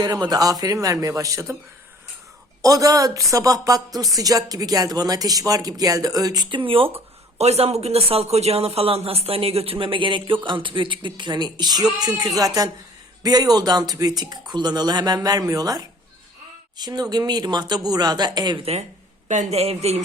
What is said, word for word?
Yaramadı, aferin vermeye başladım. O da sabah baktım sıcak gibi geldi bana, ateşi var gibi geldi, ölçtüm yok. O yüzden bugün de sağlık ocağına falan hastaneye götürmeme gerek yok. Antibiyotiklik hani işi yok çünkü zaten bir ay oldu antibiyotik kullanalı, hemen vermiyorlar. Şimdi bugün Mihrimah'ta, Buğra da evde. Ben de evdeyim.